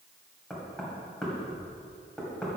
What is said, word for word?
(no speech)